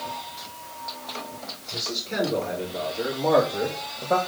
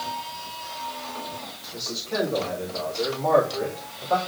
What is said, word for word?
Missus Kendall had a daughter, Margaret, about